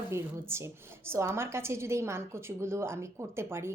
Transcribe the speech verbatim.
বের হচ্ছে। সো আমার কাছে যদি এই মানকচুগুলো আমি করতে পারি,